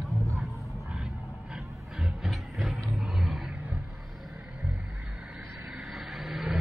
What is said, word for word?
(no speech)